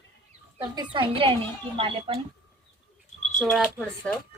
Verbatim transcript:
तर ती सांगितल्याने की मला पण चोळा थोडंसं